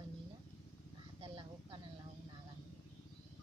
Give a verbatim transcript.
kanina, nakatalahok ka ng lahong nagan.